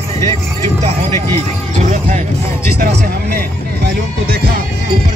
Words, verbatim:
एकजुटता होने की जरूरत है। जिस तरह से हमने बैलून को देखा ऊपर